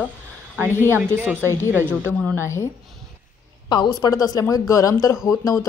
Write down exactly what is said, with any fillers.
आणि ही आमची सोसायटी रजोटो म्हणून आहे. पाऊस पडत असल्यामुळे गरम तर होत नव्हतं,